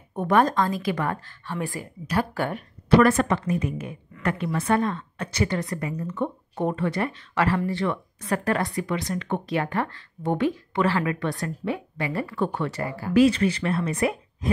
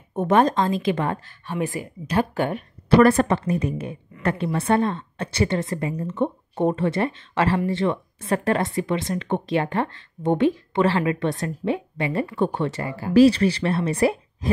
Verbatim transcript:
उबाल आने के बाद हम इसे ढककर थोड़ा सा पकने देंगे ताकि मसाला अच्छे तरह से बैंगन को कोट हो जाए और हमने जो सत्तर अस्सी परसेंट कुक किया था वो भी पूरा हंड्रेड परसेंट में बैंगन कुक हो जाएगा। बीच बीच में हम इसे